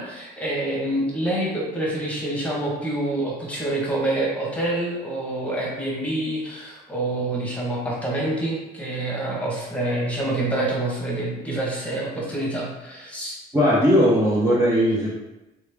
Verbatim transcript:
Ehm, lei p- preferisce, diciamo, più opzioni come hotel o Airbnb o, diciamo, appartamenti che eh, offre, diciamo che Brighton offre di- diverse opportunità? Guardi, io vorrei